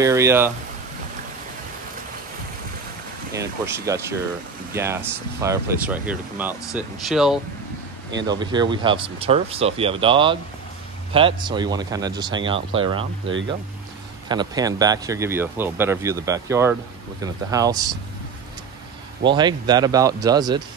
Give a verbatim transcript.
area. And of course you got your gas fireplace right here to come out, sit and chill. And over here we have some turf. So if you have a dog, pets, or you want to kind of just hang out and play around, there you go. Kind of pan back here, give you a little better view of the backyard, looking at the house. Well, hey, that about does it.